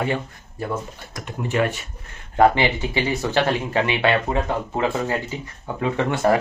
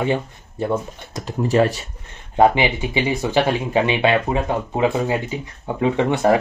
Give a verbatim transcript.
आ गया हूँ। जब अब तब तक मुझे आज रात में एडिटिंग के लिए सोचा था लेकिन कर नहीं पाया पूरा, तो अब पूरा करूँगा एडिटिंग, अपलोड करूँगा सारा